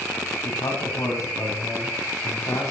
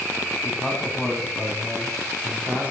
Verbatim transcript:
You cut the pork right hand and fast.